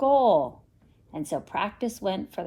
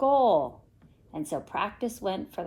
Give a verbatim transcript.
goal. And so practice went for